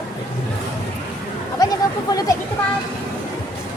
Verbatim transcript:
Abang jangan lupa follow back kita, bang.